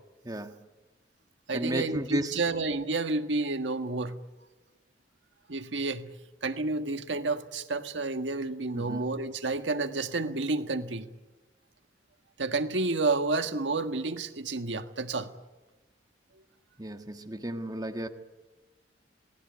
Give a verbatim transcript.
Yeah, I and think in making future this, uh, India will be no more. If we continue these kind of steps, uh, India will be no mhm. more. It's like an uh, just a building country. The country uh, who has more buildings, it's India. That's all. Yes, it's became like a